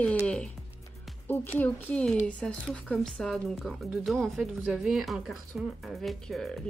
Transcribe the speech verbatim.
Et... Ok, ok, ça s'ouvre comme ça. Donc dedans en fait vous avez un carton avec euh,